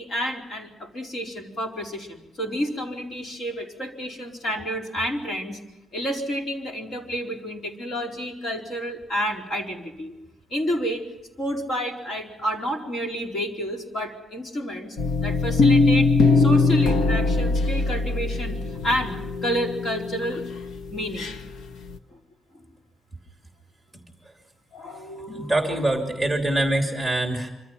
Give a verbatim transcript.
and an appreciation for precision. So these communities shape expectations, standards, and trends, illustrating the interplay between technology, cultural, and identity. In the way, sports bikes are not merely vehicles but instruments that facilitate social interaction, skill cultivation, and color- cultural meaning. Talking about the aerodynamics and